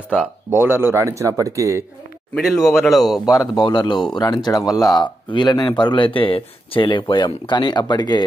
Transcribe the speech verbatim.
బౌలర్లు రాణించినప్పటికీ మిడిల్ ఓవర్లలో భారత్ బౌలర్లు రాణించడం వల్ల వీలైన పరుగులు అయితే చేయలేకపోయాం. కానీ అప్పటికే